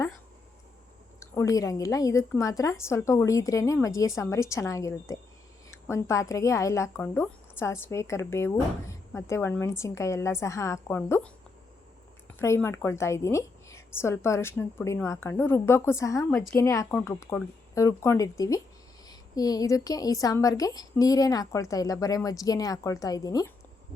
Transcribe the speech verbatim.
ಹುಳಿ ಇರೋಂಗಿಲ್ಲ. ಇದಕ್ಕೆ ಮಾತ್ರ ಸ್ವಲ್ಪ ಹುಳಿ ಇದ್ರೇ ಮಜ್ಜಿಗೆ ಸಾಂಬಾರಿಗೆ ಚೆನ್ನಾಗಿರುತ್ತೆ. ಒಂದು ಪಾತ್ರೆಗೆ ಆಯಿಲ್ ಹಾಕ್ಕೊಂಡು ಸಾಸಿವೆ, ಕರಿಬೇವು ಮತ್ತು ಒಣಮೆಣ್ಸಿನ್ಕಾಯಿ ಎಲ್ಲ ಸಹ ಹಾಕ್ಕೊಂಡು ಫ್ರೈ ಮಾಡ್ಕೊಳ್ತಾ ಇದ್ದೀನಿ. ಸ್ವಲ್ಪ ಅರಿಶಿನದ ಪುಡಿನೂ ಹಾಕ್ಕೊಂಡು, ರುಬ್ಬೋಕ್ಕೂ ಸಹ ಮಜ್ಜಿಗೆನೇ ಹಾಕ್ಕೊಂಡು ರುಬ್ಕೊಂಡು ರುಬ್ಕೊಂಡಿರ್ತೀವಿ. ಈ ಇದಕ್ಕೆ ಈ ಸಾಂಬಾರಿಗೆ ನೀರೇನು ಹಾಕ್ಕೊಳ್ತಾ ಇಲ್ಲ, ಬರೀ ಮಜ್ಜಿಗೆನೇ ಹಾಕ್ಕೊಳ್ತಾ ಇದ್ದೀನಿ.